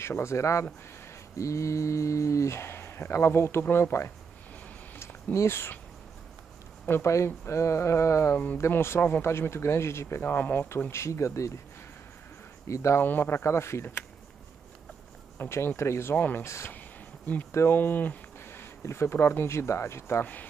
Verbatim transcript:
deixou ela zerada. E ela voltou pro meu pai. Nisso, meu pai uh, demonstrou uma vontade muito grande de pegar uma moto antiga dele e dar uma para cada filha. A gente é em três homens, então ele foi por ordem de idade, tá?